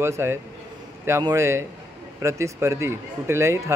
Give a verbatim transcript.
दिवस आहे, त्यामुळे प्रतिस्पर्धी कुठल्याही